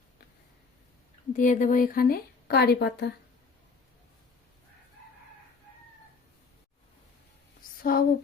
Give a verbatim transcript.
দিয়ে দেবো এখানে কারি পাতা। সব